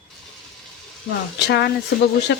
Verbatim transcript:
Wow, छान असं बघू शकता.